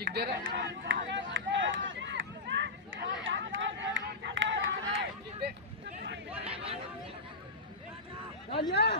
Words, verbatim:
दे रहे हैं